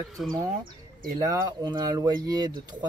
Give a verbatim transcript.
Exactement. Et là, on a un loyer de trois